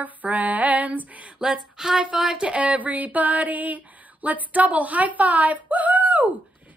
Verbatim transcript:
friends. Let's high five to everybody. Let's double high five. Woohoo!